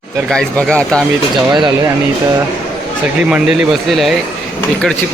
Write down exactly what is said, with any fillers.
तर गाईज बघा, आता आम्ही इथं जेवायला आलो आहे आणि इथं सगळी मंडळी बसलेली आहे. इकडची